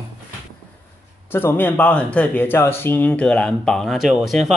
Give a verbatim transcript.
这种面包很特别，叫新英格兰堡。那就我先放